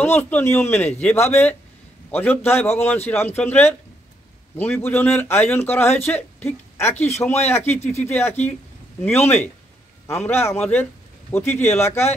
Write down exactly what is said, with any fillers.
সমস্ত নিয়ম মেনে যেভাবে অযোধ্যায় ভগবান শ্রী রামচন্দ্রের ভূমি পূজনের আয়োজন করা হয়েছে, ঠিক একই সময় একই তিথিতে একই নিয়মে আমরা আমাদের প্রতিটি এলাকায়